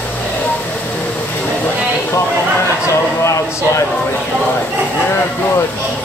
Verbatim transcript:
Couple minutes over outside away from right. Yeah, good.